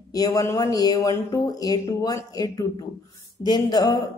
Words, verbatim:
A one one, A one two, A two one, A two two. Then the